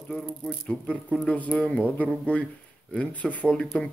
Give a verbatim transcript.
другой туберкулезом, а другой энцефалитом